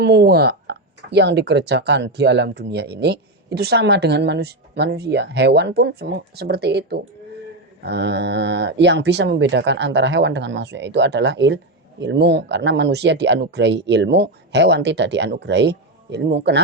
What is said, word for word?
semua yang dikerjakan di alam dunia ini itu sama dengan manusia, manusia. Hewan pun seperti itu. Uh, yang bisa membedakan antara hewan dengan manusia itu adalah il, ilmu. Karena manusia dianugerahi ilmu, hewan tidak dianugerahi ilmu. Kenapa?